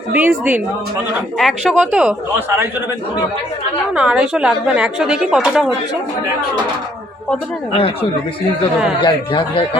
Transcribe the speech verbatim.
beans দিন একশো কত না আড়াইশো লাগবে না একশো দেখি কতটা হচ্ছে কতটা